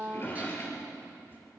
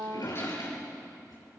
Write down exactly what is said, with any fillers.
(no speech)